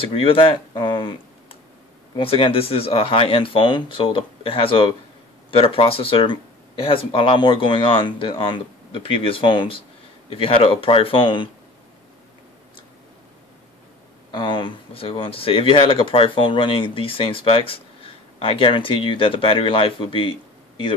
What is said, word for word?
disagree with that. Um, once again, this is a high-end phone, so the, it has a better processor. It has a lot more going on than on the, the previous phones. If you had a, a prior phone, um, what's I going to say? If you had like a prior phone running these same specs, I guarantee you that the battery life would be either